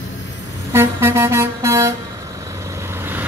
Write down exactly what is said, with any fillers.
(no speech)